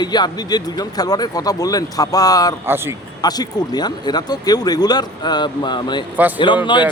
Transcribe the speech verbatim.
এই যে আপনি যে দুজন খেলোয়াড়ের কথা বললেন থাপা আর আশিক আশিক কুর্নিয়ান, এরা তো কেউ রেগুলার মানে এরকম নয়